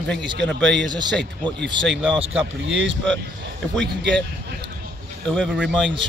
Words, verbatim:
I think it's going to be, as I said, what you've seen last couple of years, but if we can get whoever remains